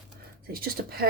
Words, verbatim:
So it's just a